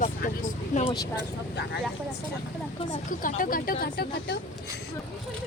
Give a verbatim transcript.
বক্তব্য। নমস্কার। রাখো রাখো রাখো রাখো রাখো কাটো কাটো কাটো কাটো।